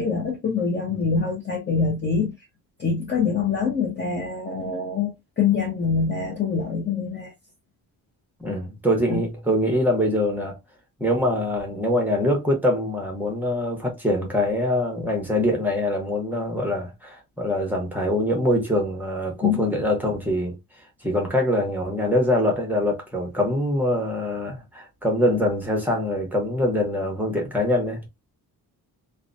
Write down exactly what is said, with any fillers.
lợi ích của người dân nhiều hơn, thay vì là chỉ chỉ có những ông lớn người ta kinh doanh mà người ta thu lợi cho người ta. Ừ, tôi thì nghĩ tôi nghĩ là bây giờ là nếu mà nếu mà nhà nước quyết tâm mà muốn ờ, phát triển cái ờ, ngành xe điện này, hay là muốn ờ, gọi là gọi là giảm thải ô nhiễm môi trường ờ, của phương tiện giao thông, thì chỉ còn cách là kiểu nhà nước ra luật hay ra luật kiểu cấm ờ, cấm dần dần xe xăng, rồi cấm dần dần ờ, phương tiện cá nhân đấy.